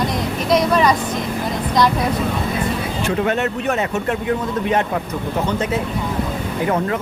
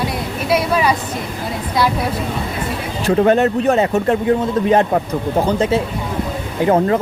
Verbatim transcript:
মানে এটা এবার আসছে, মানে স্টার্ট হওয়া শুরু হয়েছে। ছোটবেলার পুজো আর এখনকার পুজোর মধ্যে তো বিরাট পার্থক্য, তখন থেকে একটা অন্যরকম